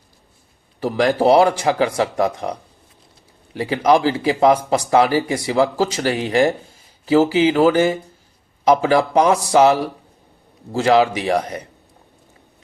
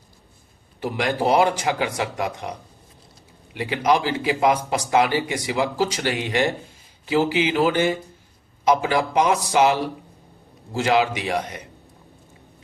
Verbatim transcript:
तो मैं तो और अच्छा कर सकता था, लेकिन अब इनके पास पछताने के सिवा कुछ नहीं है, क्योंकि इन्होंने अपना पांच साल गुजार दिया है।